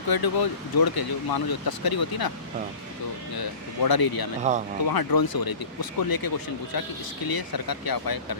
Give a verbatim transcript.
पेड़ को जोड़ के जो मानो जो तस्करी होती ना, हाँ। तो बॉर्डर एरिया में, हाँ, हाँ। तो वहाँ ड्रोन से हो रही थी, उसको लेके क्वेश्चन पूछा कि इसके लिए सरकार क्या उपाय कर रही है।